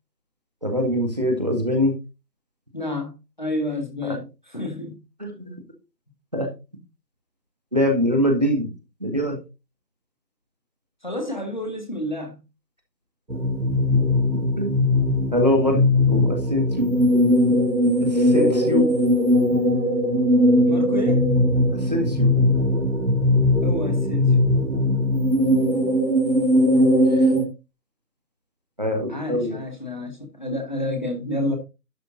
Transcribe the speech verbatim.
طب هل جنسيته أسباني؟ نعم أيوة أسباني. لعب من ريال مدريد ده كده. خلاص يا حبيبي قول اسم اللاعب. هل هو ماركو اسينسيو؟ اسينسيو ماركو ايه؟ اسينسيو. هو اسينسيو. عاش عاش عاش. اداء اداء جامد. يلا